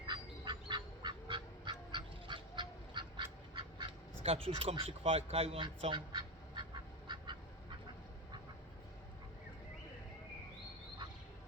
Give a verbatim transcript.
Z kaczuszką przykwakającą.